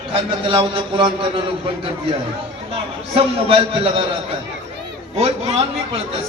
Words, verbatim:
घर में तिलावत कुरान करना लोग बंद कर दिया है, सब मोबाइल पे लगा रहता है, कोई कुरान नहीं पढ़ता।